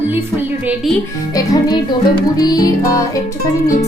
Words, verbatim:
Fully fully ready. এখানে ডোরো বুড়ি একটুখানি